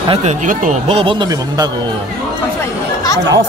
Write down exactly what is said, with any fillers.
하여튼 이것도 먹어본 놈이 먹는다고. 잠시만 이거 나왔어.